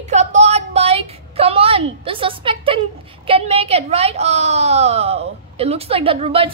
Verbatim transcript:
Come on, Mike. Come on. The suspect can make it, right? Oh, it looks like that reminds